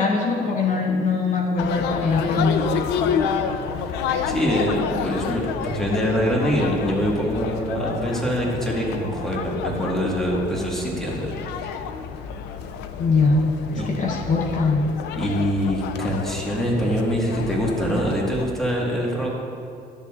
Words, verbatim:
A mismo como que no, no me acuerdo del comienzo. Sí, eh, por eso Tren era grande y yo me pongo a pensar en escuchar y como, joder, me acuerdo de, eso, de esos sitios. Ya, es que transportan. Y canciones en español me dices que te gusta, ¿no? ¿A ti te gusta el, el rock?